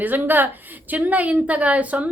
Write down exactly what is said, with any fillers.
నిజంగా చిన్న ఇంతగా సొంత